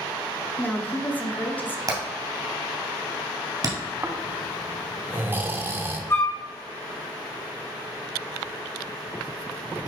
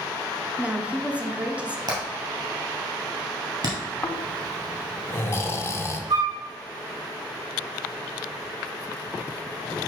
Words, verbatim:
No, he wasn't great to see.